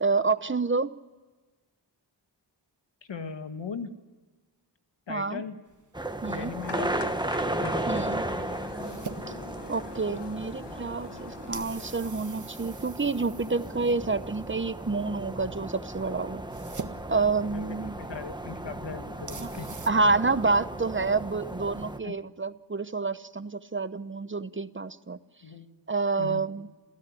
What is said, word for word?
uh, options दो। Moon, Titan, okay मेरे ख्याल से इसका आंसर होना चाहिए, क्योंकि जुपिटर का या सैटर्न का ही एक मून होगा जो सबसे बड़ा होगा। हाँ ना, बात तो है, अब दोनों के मतलब पूरे सोलर सिस्टम सबसे ज्यादा मून्स उनके ही पास तो है।